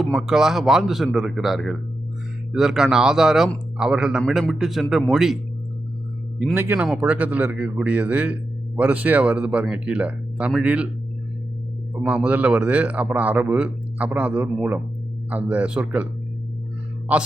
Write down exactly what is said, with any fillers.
மக்களாக வாழ்ந்து சென்றிருக்கிறார்கள். இதற்கான ஆதாரம் அவர்கள் நம்மிடம் விட்டு சென்ற மொழி. இன்றைக்கி நம்ம புழக்கத்தில் இருக்கக்கூடியது வரிசையாக வருது பாருங்கள். கீழே தமிழில் முதல்ல வருது, அப்புறம் அரபு, அப்புறம் அது ஒரு மூலம் அந்த சொற்கள்.